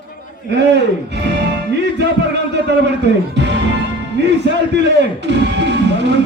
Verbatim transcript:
ఈ జాపర్ గారితో తలబడితే నీ శాల్తీలే